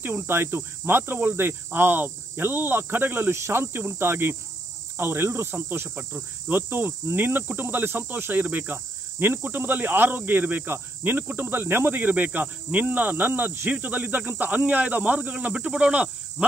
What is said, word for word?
ಉಂಟಾಯಿತು. ಮಾತ್ರವಲ್ಲದೆ ಆ ಎಲ್ಲ ಕಡೆಗಳಲ್ಲೂ ಶಾಂತಿ ಉಂಟಾಗಿ ಅವರೆಲ್ಲರೂ ಸಂತೋಷ ಪಟ್ಟರು. ಇವತ್ತು ನಿನ್ನ ಕುಟುಂಬದಲ್ಲಿ ಸಂತೋಷ ಇರಬೇಕಾ? ನಿನ್ನ ಕುಟುಂಬದಲ್ಲಿ ಆರೋಗ್ಯ ಇರಬೇಕಾ? ನಿನ್ನ ಕುಟುಂಬದಲ್ಲಿ ನೆಮ್ಮದಿ ಇರಬೇಕಾ? ನಿನ್ನ ನನ್ನ ಜೀವಿತದಲ್ಲಿ ಇದ್ದಕ್ಕಂಥ ಅನ್ಯಾಯದ ಮಾರ್ಗಗಳನ್ನ ಬಿಟ್ಟು ಬಿಡೋಣ.